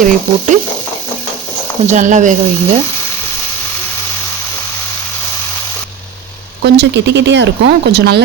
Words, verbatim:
இவை போட்டு கொஞ்சம் நல்லா வேக வைங்க. கொஞ்சம் கெட்டி கெட்டியாக இருக்கும், கொஞ்சம் நல்லா